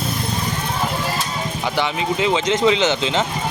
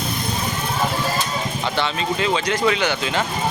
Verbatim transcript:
आता आम्ही कुठे वज्रेश्वरीला जातोय ना.